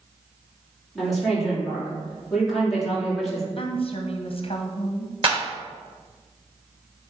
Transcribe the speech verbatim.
I'm a stranger in York. Will you kindly tell me which is—" "Answer me, Miss Calhoun."